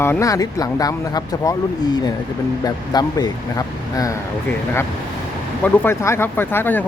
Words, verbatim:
หน้าดิสหลังดัมนะครับเฉพาะรุ่น E เนี่ยจะเป็นแบบดัมเบรกนะครับอ่าโอเคนะครับมาดูไฟท้ายครับไฟท้ายก็ยัง